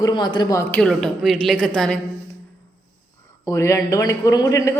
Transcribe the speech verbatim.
മണിക്കൂർ മാത്രമേ ബാക്കിയുള്ളൂ കേട്ടോ വീട്ടിലേക്ക് എത്താൻ. ഒരു രണ്ട് മണിക്കൂറും കൂടി ഉണ്ടെങ്കിൽ